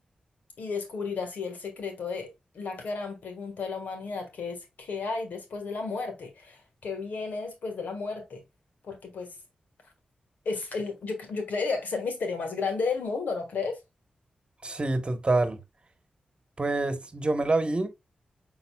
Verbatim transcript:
y descubrir así el secreto de la gran pregunta de la humanidad, que es ¿qué hay después de la muerte? ¿Qué viene después de la muerte? Porque pues es el, yo, yo creería que es el misterio más grande del mundo, ¿no crees? Sí, total. Pues yo me la vi,